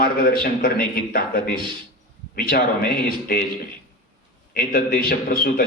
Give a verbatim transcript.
मार्गदर्शन करने की ताकत इस विचारों में, इस तेज में। एतद्देश प्रसूत